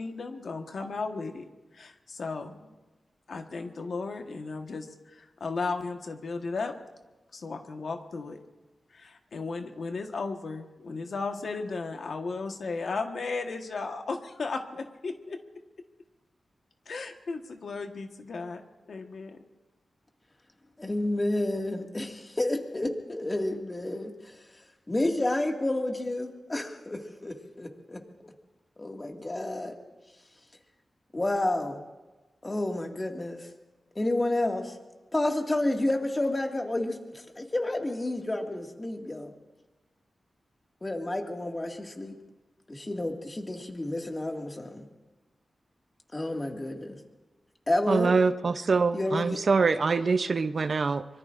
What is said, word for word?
kingdom, gonna come out with it. So I thank the Lord, and I'm just allowing him to build it up so I can walk through it. And when, when it's over, when it's all said and done, I will say, I'm mad at y'all. It's a glory be to God. Amen. Amen. Amen. Misha, I ain't fooling with you. Oh my God. Wow. Oh my goodness. Anyone else? Apostle Tony, did you ever show back up? Well, you, she might be eavesdropping to sleep, y'all. With a mic on while she sleep. Because she know she thinks she be missing out on something. Oh my goodness. Evelyn, hello, Apostle. I'm sorry, I literally went out